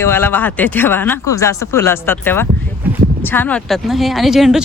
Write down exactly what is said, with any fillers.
देवाला वाहते तेव्हा ना खूप जास्त फुलं असतात तेव्हा छान वाटतात ना हे. आणि झेंडू